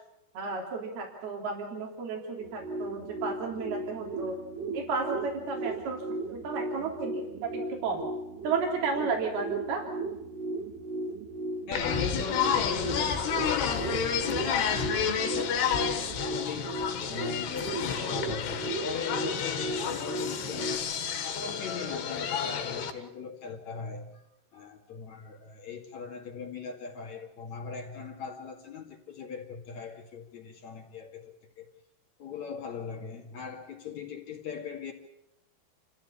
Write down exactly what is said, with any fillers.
আ ছবি থাকতো বা বিভিন্ন ফুলের ছবি থাকতো যে পাজল মেলাতে হতো। এই পাজলটা কিন্তু আমি একসময় খেলতাম, এখনো খেলি বাট একটু কম। তোমার কাছে কেমন লাগে এই পাজলটা? গেমগুলো খেলতে হয়। আ তোমার এই ধরনের যেগুলো মিলাতে হয় এরকম। আবার এক ধরনের পাজল আছে না যে খুঁজে বের করতে হয় কিছু জিনিস অনেক ইয়ার ভেতর থেকে। ওগুলোও ভালো লাগে। আর কিছু ডিটেকটিভ টাইপের গেম